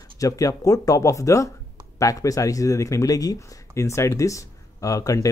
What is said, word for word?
जबकि आपको top of the pack पे सारी चीज़ें देखने मिलेगी इनसाइड दिस कंटेनर।